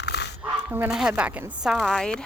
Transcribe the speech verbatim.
I'm gonna head back inside.